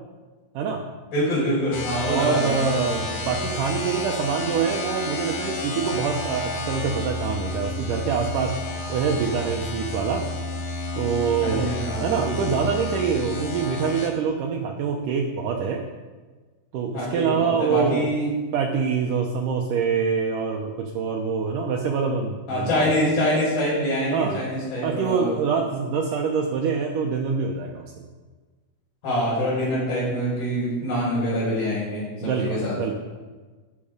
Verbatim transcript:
है ना? बिल्कुल बिल्कुल। बाकी खाने पीने का सामान जो है वो मुझे लगता है स्वीटी को बहुत तरह से पता काम होता है। उसके घर के आसपास वो है बीकानेर स्वीट वाला, तो है ना, उसको ज़्यादा नहीं चाहिए क्योंकि मीठा मीठा तो लोग कम ही खाते हैं, वो केक बहुत है। तो उसके अलावा वो पैटीज और समोसे और कुछ और वो है ना वैसे वाला चाइनीज चाइनीज टाइप ले आएंगे। चाइनीज टाइप ताकि वो रात दस साढ़े दस बजे हैं तो डिनर भी हो जाएगा उससे। हाँ, थोड़ा डिनर टाइप में कि नान वगैरह भी ले आएंगे सब्जी के साथ।